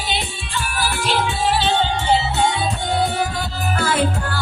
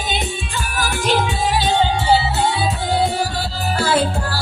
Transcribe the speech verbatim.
(no speech)